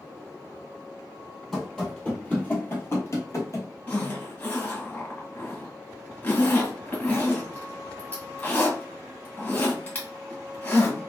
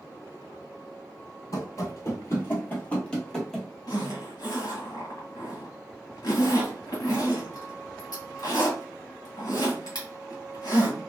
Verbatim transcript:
(no speech)